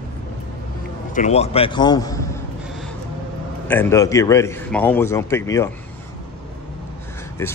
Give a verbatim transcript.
I'm finna walk back home and uh, get ready. My homeboy's gonna pick me up. It's